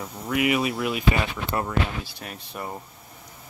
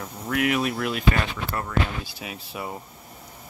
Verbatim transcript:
really, really fast recovery on these tanks, so